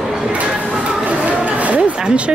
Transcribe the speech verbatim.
I'm sure